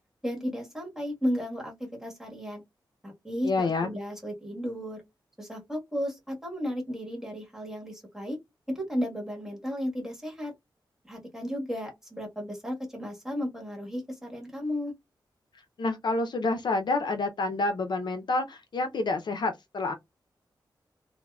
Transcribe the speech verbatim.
dan tidak sampai mengganggu aktivitas harian. Tapi Iya kalau ya. sudah sulit tidur, susah fokus, atau menarik diri dari hal yang disukai, itu tanda beban mental yang tidak sehat. Perhatikan juga seberapa besar kecemasan mempengaruhi keseharian kamu. Nah, kalau sudah sadar ada tanda beban mental yang tidak sehat setelah